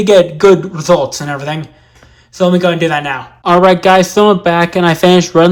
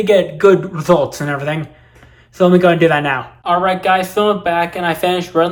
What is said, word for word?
get good results and everything. So let me go and do that now. Alright guys, so I'm back and I finished Red